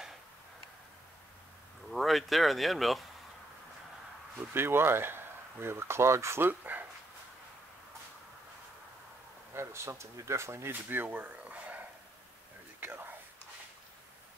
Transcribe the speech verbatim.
right there in the end mill would be why. We have a clogged flute. That is something you definitely need to be aware of. There you go.